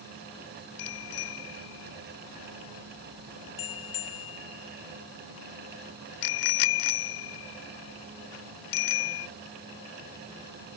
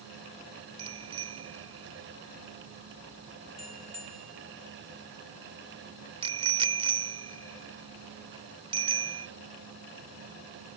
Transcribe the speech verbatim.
(no speech)